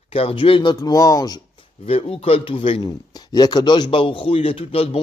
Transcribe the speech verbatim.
car Dieu est notre louange. Ve'u kol tuveinu. Et Akadosh Baruch Hu, il est toute notre bonté.